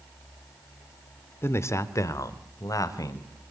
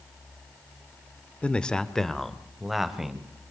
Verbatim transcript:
Then they sat down, laughing.